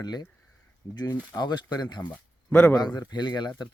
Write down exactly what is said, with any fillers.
पडले जून ऑगस्ट पर्यंत थांबा. बरोबर. जर फेल गेला तर